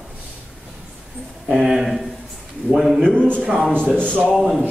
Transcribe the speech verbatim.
And when news comes that Saul and